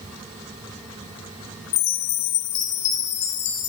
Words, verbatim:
(no speech)